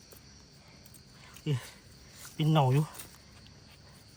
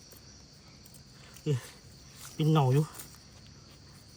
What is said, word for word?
เป็นเหน่าอยู่